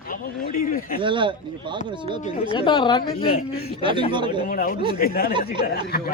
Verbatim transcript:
இல்ல நீங்க பாக்கணும் சிவா.